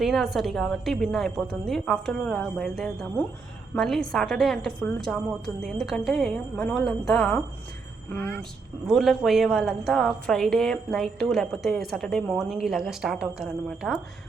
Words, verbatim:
Pre nursery కాబట్టి భిన్న అయిపోతుంది. ఆఫ్టర్నూన్ బయలుదేరుదాము. మళ్ళీ సాటర్డే అంటే ఫుల్ జామ్ అవుతుంది. ఎందుకంటే మన వాళ్ళంతా ఊర్లోకి పోయే వాళ్ళంతా ఫ్రైడే నైట్ లేకపోతే సాటర్డే మార్నింగ్ ఇలాగా స్టార్ట్ అవుతారనమాట.